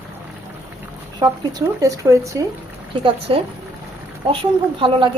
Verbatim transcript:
সব কিছু টেস্ট করেছি, ঠিক আছে, অসম্ভব ভালো লাগে।